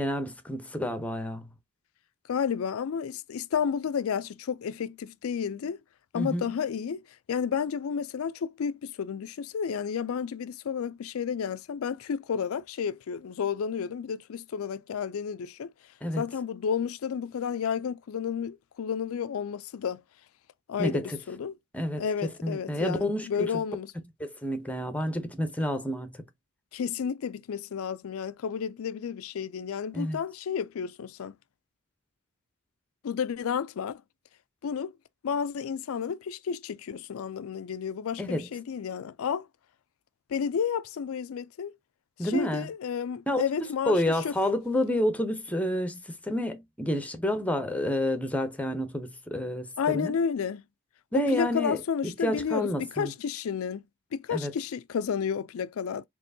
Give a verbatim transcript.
Genel bir sıkıntısı galiba ya. Galiba ama İst- İstanbul'da da gerçi çok efektif değildi Hı ama hı. daha iyi. Yani bence bu mesela çok büyük bir sorun. Düşünsene yani yabancı birisi olarak bir şehre gelsen ben Türk olarak şey yapıyordum, zorlanıyordum. Bir de turist olarak geldiğini düşün. Evet. Zaten bu dolmuşların bu kadar yaygın kullanılm kullanılıyor olması da ayrı bir Negatif. sorun. Evet, Evet, kesinlikle. evet Ya yani bu dolmuş böyle kültürü çok olmaması kötü kesinlikle ya. Bence bitmesi lazım artık. kesinlikle bitmesi lazım. Yani kabul edilebilir bir şey değil. Yani Evet. buradan şey yapıyorsun sen. Burada bir rant var. Bunu bazı insanlara peşkeş çekiyorsun anlamına geliyor. Bu başka bir şey Evet. değil yani. Al, belediye yapsın bu hizmeti. Değil Şeyde mi? e, Ya evet otobüs koy maaşlı ya. şoför. Sağlıklı bir otobüs e, sistemi geliştir. Biraz da e, düzelt yani otobüs e, Aynen sistemini. öyle. Ve O plakalar yani sonuçta ihtiyaç biliyoruz kalmasın. birkaç kişinin birkaç Evet. kişi kazanıyor o plakalar.